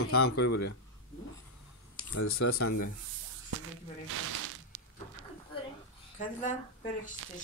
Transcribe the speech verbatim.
Tamam koy buraya. Hadi sıra sende. Hadi lan börek işte.